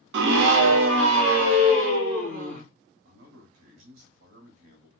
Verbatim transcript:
On other occasions, firemen handled